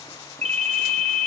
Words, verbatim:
(no speech)